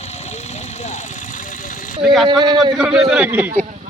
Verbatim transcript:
নাকি